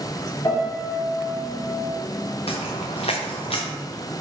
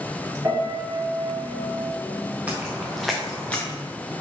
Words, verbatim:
(no speech)